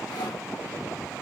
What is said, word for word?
(no speech)